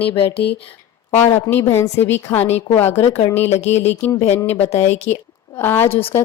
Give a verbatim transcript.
बैठे और अपनी बहन से भी खाने को आग्रह करने लगे, लेकिन बहन ने बताया कि आज उसका